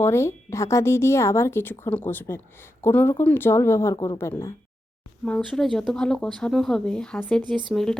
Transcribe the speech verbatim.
পরে ঢাকা দিয়ে দিয়ে আবার কিছুক্ষণ কষবেন। কোনো রকম জল ব্যবহার করবেন না। মাংসটা যত ভালো কষানো হবে হাঁসের যে স্মেলটা